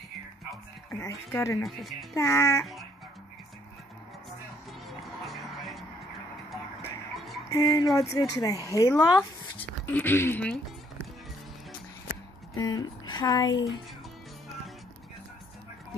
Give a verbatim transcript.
Okay, I've got enough of that. And let's go to the hayloft. And hi.